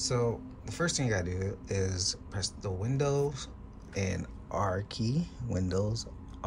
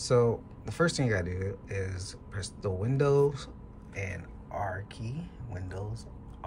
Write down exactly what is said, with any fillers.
So the first thing you gotta do is press the Windows and R key, Windows